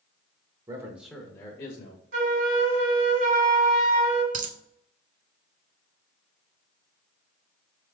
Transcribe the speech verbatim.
Reverend Sir, there is no.